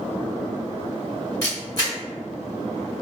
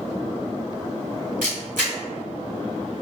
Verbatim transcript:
(no speech)